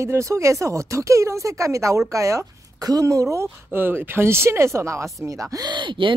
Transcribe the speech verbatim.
이들 속에서 어떻게 이런 색감이 나올까요? 금으로 어, 변신해서 나왔습니다. 얘는